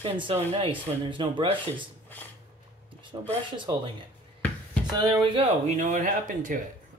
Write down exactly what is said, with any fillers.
It's been so nice when there's no brushes. There's no brushes holding it. So there we go. We know what happened to it.